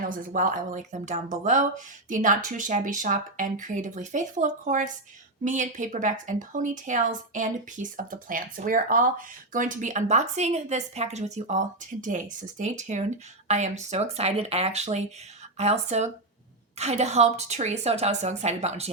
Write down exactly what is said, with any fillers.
as well. I will link them down below. The Not Too Shabby Shop and Creatively Faithful, of course, Me in Paperbacks and Ponytails, and Piece of the Plan. So we are all going to be unboxing this package with you all today, so stay tuned. I am so excited. I actually, I also kind of helped Teresa, which I was so excited about when she